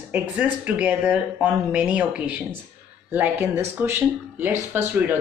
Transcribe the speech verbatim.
exist together on many occasions. Like in this question, let's first read out